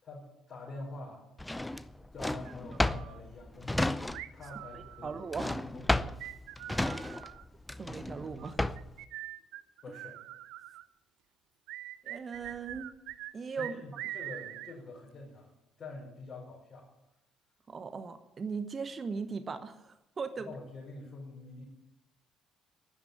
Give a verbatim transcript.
他打电话叫男朋友来了一样东西，他才可以。条路啊？这么一条路吗？不是。嗯，你有这个这个很正常，但是比较搞笑。哦哦，你揭示谜底吧，我等。那我决定说谜底。